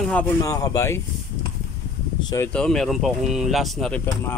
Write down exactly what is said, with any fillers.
Hapon mga kabay. So ito, meron po akong last na repair mga